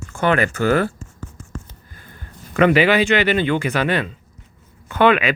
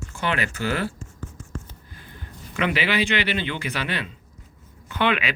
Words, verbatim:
컬 F. 그럼 내가 해줘야 되는 요 계산은 컬